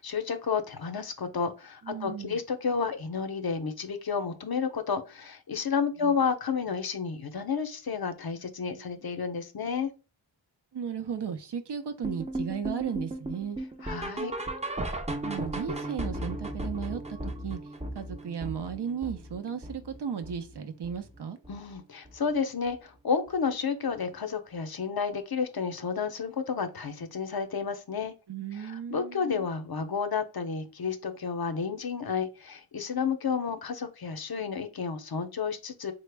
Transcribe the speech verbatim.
執着を手放すこと、あとキリスト教は祈りで導きを求めること、イスラム教は神の意志に委ねる姿勢が大切にされているんですね。なるほど。宗教ごとに違いがあるんですね。はい。あの人生の選択で迷った時、家族や周りに相談することも重視されていますか？うん、そうですね。多くの宗教で家族や信頼できる人に相談することが大切にされていますね。うーん。仏教では和合だったり、キリスト教は隣人愛、イスラム教も家族や周囲の意見を尊重しつつ